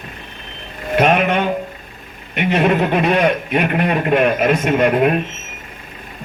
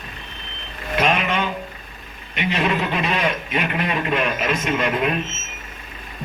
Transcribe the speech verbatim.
காரணம் இங்க இருக்கக்கூடிய ஏற்கனவே இருக்கிற அரசியல்வாதிகள்